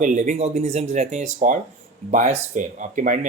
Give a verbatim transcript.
Living organisms रहते हैं is called biosphere. आपके माइंड में